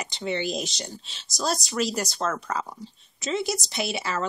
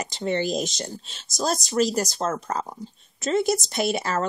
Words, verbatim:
variation. So let's read this word problem. Drew gets paid hourly